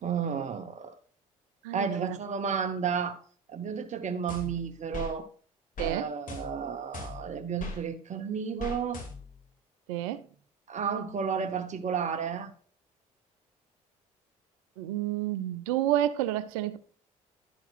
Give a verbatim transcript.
Ah, eh, ti faccio una Allora, domanda. Abbiamo detto che è mammifero, eh, sì, abbiamo detto che è carnivoro, sì. ha un colore particolare? Mm, due colorazioni,